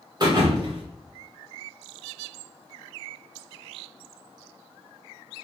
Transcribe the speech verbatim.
(no speech)